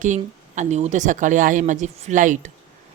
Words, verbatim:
King आणि उद्या सकाळी आहे माझी फ्लाईट.